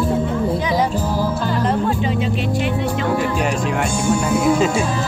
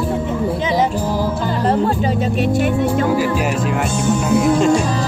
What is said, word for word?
Đỡ mất rồi cho cái chết chứ. Chúng ta chơi chỉ mà chỉ muốn này.